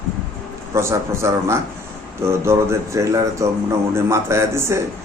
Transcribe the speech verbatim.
প্রচার প্রচারণা। তো দরদের ট্রেইলারে তো মোটামুটি মাথায় দিছে